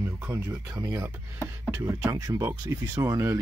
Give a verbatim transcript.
mill conduit coming up to a junction box. If you saw an early